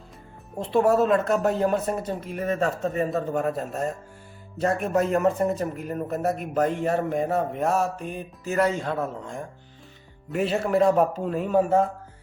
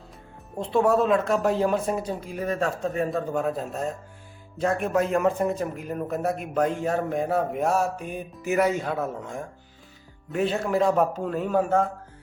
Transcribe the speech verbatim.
ਉਸ ਤੋਂ ਬਾਅਦ ਉਹ ਲੜਕਾ ਬਾਈ ਅਮਰ ਸਿੰਘ ਚਮਕੀਲੇ ਦੇ ਦਫ਼ਤਰ ਦੇ ਅੰਦਰ ਦੁਬਾਰਾ ਜਾਂਦਾ ਆ। ਜਾ ਕੇ ਬਾਈ ਅਮਰ ਸਿੰਘ ਚਮਕੀਲੇ ਨੂੰ ਕਹਿੰਦਾ ਕਿ ਬਾਈ ਯਾਰ ਮੈਂ ਨਾ ਵਿਆਹ 'ਤੇ ਤੇਰਾ ਹੀ ਖਾੜਾ ਲਾਉਣਾ ਆ। ਬੇਸ਼ੱਕ ਮੇਰਾ ਬਾਪੂ ਨਹੀਂ ਮੰਨਦਾ,